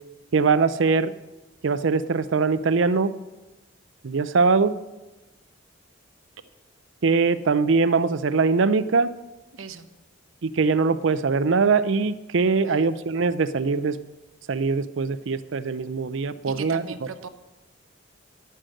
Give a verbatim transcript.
que van a ser, que va a ser este restaurante italiano el día sábado, que también vamos a hacer la dinámica. Eso. Y que ya no lo puedes saber nada y que hay opciones de salir, des, salir después de fiesta ese mismo día por y que la también